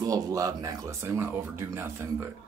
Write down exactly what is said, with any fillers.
little love necklace. I didn't want to overdo nothing, but